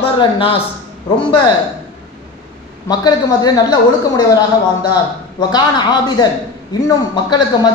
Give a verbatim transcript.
நாஸ் ரொம்ப மக்களுக்கு மத்தியில் நல்ல ஒழுக்கமுடையவராக வாழ்ந்தார். வகான ஆபிதன் இன்னும் மக்களுக்கு